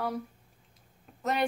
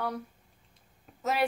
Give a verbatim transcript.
Um, when I